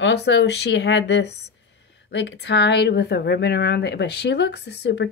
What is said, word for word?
Also, she had this like tied with a ribbon around it, but she looks super